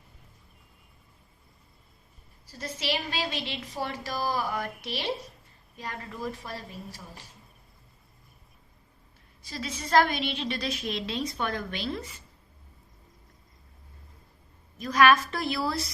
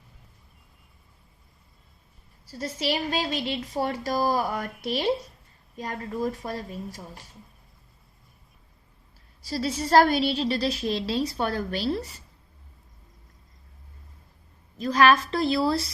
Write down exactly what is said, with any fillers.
So the same way we did for the uh, tail, we have to do it for the wings also. So this is how you need to do the shadings for the wings. You have to use